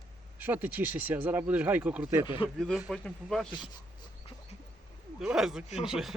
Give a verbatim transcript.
Що ти тішишся? Зараз будеш гайку крутити. Відео потім побачиш. Давай закінчуй.